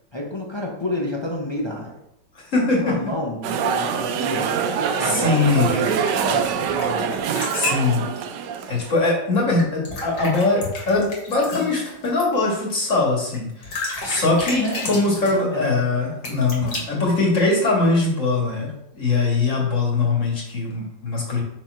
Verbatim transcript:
Aí quando o cara pula, ele já tá no meio da área. Normal. Sim. Sim. É tipo, é, na verdade, a, a bola é basicamente é uma bola de futsal, assim. Só que como os caras. É, não, não. É porque tem três tamanhos de bola, né? E aí a bola normalmente que o masculino